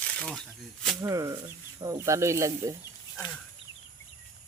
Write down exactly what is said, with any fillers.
হুম ভালোই লাগবে।